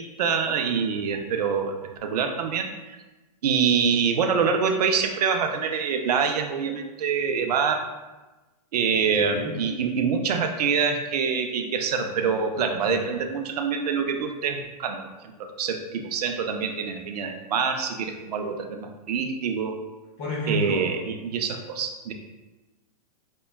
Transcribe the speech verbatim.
y, pero espectacular también. Y bueno, a lo largo del país siempre vas a tener eh, playas, obviamente, bar, eh, y, y muchas actividades que, que, que hacer, pero claro, va a depender mucho también de lo que tú estés buscando. Por ejemplo, el tipo centro también tiene Viña del Mar, si quieres como algo tal vez más turístico, Por ejemplo, eh, y, y esas cosas.